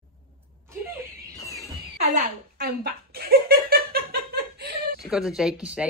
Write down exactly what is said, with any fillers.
Hello, I'm back. She got a jakey shake.